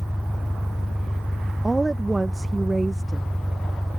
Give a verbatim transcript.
All at once he raised it.